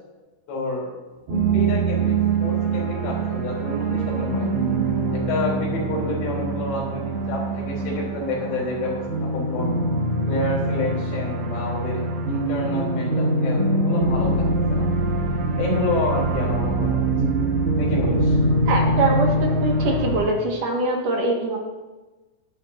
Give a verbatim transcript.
তোর এইটা কেন্দ্রিক স্পোর্টস কেন্দ্রিক রাষ্ট্রগুলোর মধ্যে সাধারণ হয়। একটা ক্রিকেট বোর্ড যদি অনেকগুলো রাজনৈতিক চাপ থাকে, সেক্ষেত্রে দেখা যায় যে ব্যবস্থাপক, প্লেয়ার সিলেকশন বা আমাদের ইন্টারনাল মেন্টাল হেলথ গুলো ভালো থাকতেছে না। এইগুলো আর কি আমার দেখি বলিস। হ্যাঁ, এটা অবশ্য তুই ঠিকই বলেছিস, আমিও তোর এই